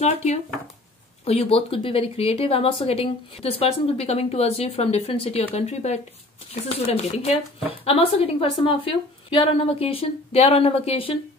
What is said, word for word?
not you. Or you both could be very creative. I'm also getting this person could be coming towards you from different city or country, but this is what I'm getting here. I'm also getting for some of you, you are on a vacation, they are on a vacation,